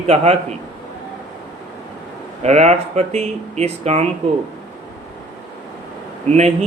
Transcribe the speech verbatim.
कहा कि राष्ट्रपति इस काम को नहीं